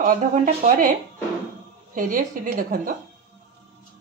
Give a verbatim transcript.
अध घंटा पर फेरी आसिली देखो